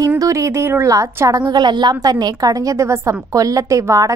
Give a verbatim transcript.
ഹിന്ദു രീതിയിലുള്ള ചടങ്ങുകളെല്ലാം തന്നെ കഴിഞ്ഞ ദിവസം കൊല്ലത്തെ വാടക